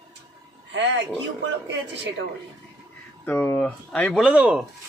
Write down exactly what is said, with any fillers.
হ্যাঁ কি উপলক্ষে আছে সেটা বলি তো আমি বলে দেবো